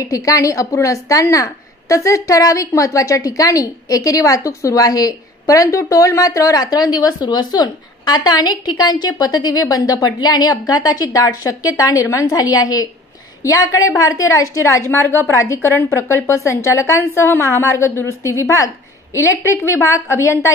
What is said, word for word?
ठिकाणी अपूर्ण असताना तसेच ठराविक महत्त्वाच्या ठिकाणी एकेरी वाहतूक सुरू आहे, परंतु टोल मात्र रात्रंदिवस सुरू असून आता अनेक ठिकाणचे पथदिवे बंद पडले आणि अपघाताची दाट शक्यता निर्माण झाली आहे। याकडे भारतीय राष्ट्रीय राजमार्ग प्राधिकरण प्रकल्प संचालकांसह महामार्ग दुरुस्ती विभाग, इलेक्ट्रिक विभाग, अभियंता